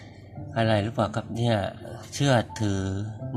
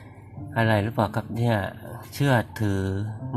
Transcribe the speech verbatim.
อะไรหรือเปล่าครับเนี่ยเชื่อถือ